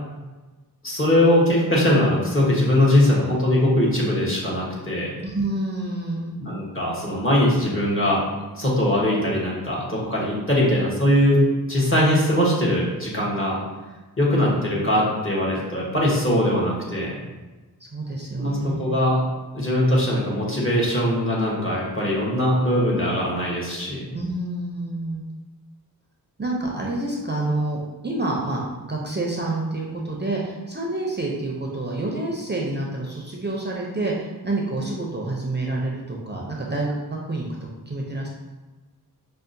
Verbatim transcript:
それを経験したのは、なんかすごく自分の人生のほんとにごく一部でしかなくて。うーん。なんかその毎日自分が外を歩いたりなんか、どこかに行ったりみたいな、そういう実際に過ごしてる時間が良くなってるかって言われると、やっぱりそうではなくて。そうですよま、そこね。が自分としてはなんかモチベーションがなんかやっぱりいろんな部分で上がらないですし。うーん。なんかあれですか、あの、今、ま、学生さんっていうことで、さんねんせいっていうことはよねんせいになったら卒業されて、何かお仕事を始められるとか、なんか大学院行くとか決めてらっ